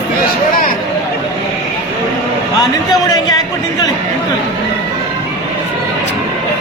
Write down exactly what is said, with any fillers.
ನಿಂತ್ಕೊಂಡ್ಬಿಡಿ, ಹಂಗೆ ಹಾಕ್ಬಿಟ್ಟು ನಿಂತ್ಕೊಳ್ಳಿ ನಿಂತ್ಕೊಳ್ಳಿ